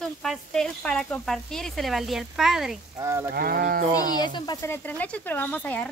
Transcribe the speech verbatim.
Un pastel para compartir y se le va el día al padre. Ah, la que bonito. Sí, es un pastel de tres leches, pero vamos allá arriba.